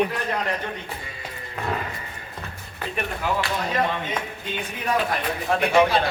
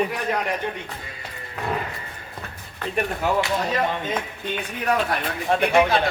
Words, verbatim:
ਜਾ ਰਿਹਾ ਝੋਟੀ ਇੱਧਰ ਦਿਖਾਓ ਆਪਾਂ ਪੀਸ ਵੀ ਇਹਦਾ ਵਿਖਾਇਓ।